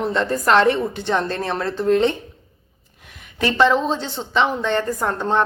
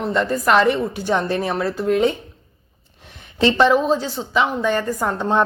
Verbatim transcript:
ਹੁੰਦਾ ते सारे उठ जाते हैं अमृत वेले। ते पर वो हजे सुता हुंदा है ते संत महा